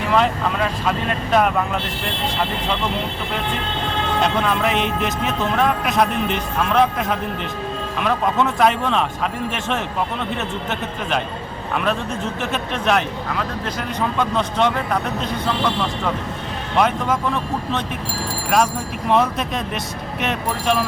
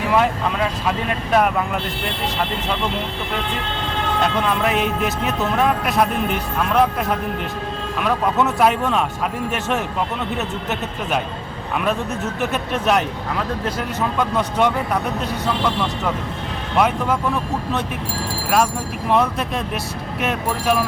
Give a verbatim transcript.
আমরা স্বাধীন একটা বাংলাদেশ পেয়েছি, স্বাধীন সর্বমুহূর্ত পেয়েছি। এখন আমরা এই দেশ নিয়ে, তোমরাও একটা স্বাধীন দেশ, আমরাও একটা স্বাধীন দেশ। আমরা কখনো চাইবো না স্বাধীন দেশ হয়ে কখনো ফিরে যুদ্ধক্ষেত্রে যাই। আমরা যদি যুদ্ধক্ষেত্রে যাই আমাদের দেশেরই সম্পদ নষ্ট হবে, তাদের দেশের সম্পদ নষ্ট হবে। হয়তো বা কোনো কূটনৈতিক রাজনৈতিক মহল থেকে দেশকে পরিচালনা